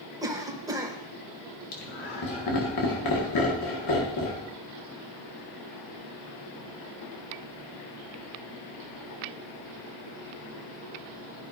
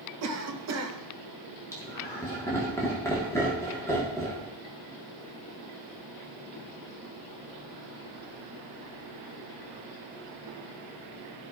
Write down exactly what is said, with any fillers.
(no speech)